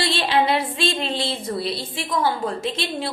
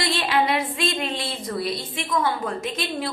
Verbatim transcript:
ये energy release हुई है, इसी को हम बोलते हैं कि